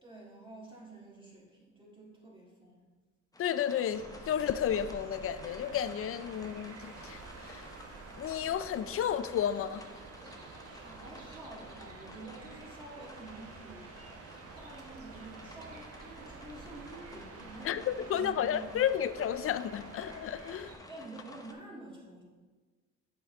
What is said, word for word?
对，然后上旋又是水平，就就特别疯。对对对，就是特别疯的感觉，就感觉嗯，你有很跳脱吗？还好，我觉得就是稍微可能比大一点，稍微更抽象一点。抽象好像是挺抽象的。对，你就没有那么抽象。